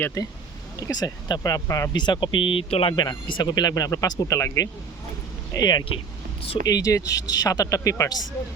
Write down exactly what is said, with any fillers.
ইয়াতে ঠিক আছে। তারপর আপনার ভিসা কপি তো লাগবে না, ভিসা কপি লাগবে না, আপনার পাসপোর্টটা লাগবে এই আর কি। সো এই যে সাত আটটা পেপারস